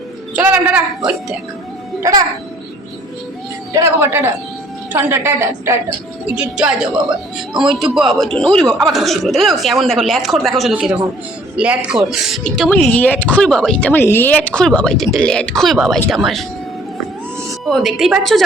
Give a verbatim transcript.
চলে গেলাম, টাটা। ওই দেখ, টাটা টাটা বাবা, টাটা ঠান্ডা, টাটা টাটা। ওই যে যা যাও বাবা, আমি তো বাবা জন্য উড়ি বাবা। আবার খুশি করে দেখো কেমন, দেখো ল্যাথ খোর, দেখো শুধু কীরকম ল্যাথ খোর। এটা আমার ল্যাথ খোর বাবা, এটা আমার ল্যাথ খোর বাবা, এটা ল্যাথ খোর বাবা, এটা আমার। ও দেখতেই পাচ্ছ।